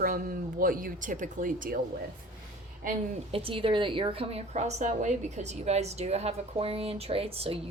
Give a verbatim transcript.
from what you typically deal with. And it's either that you're coming across that way because you guys do have Aquarian traits, so you